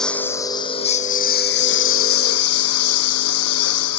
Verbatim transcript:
(no speech)